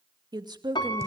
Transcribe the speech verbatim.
You'd spoken